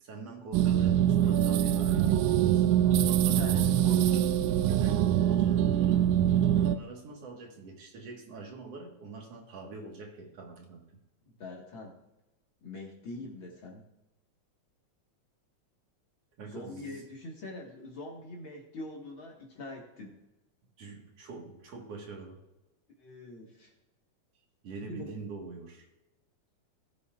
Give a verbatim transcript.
Senden korkaklarını tutmasam ya. Arasında salacaksın, yetiştireceksin ajan olarak. Onlar sana tabi olacak ki kanalına. Bertan, Mehdi'yim desem. Zombiyi düşünsene, zombiyi Mehdi olduğuna ikna ettin. Çok çok başarılı. Üf. Yeni bir din doğuyor.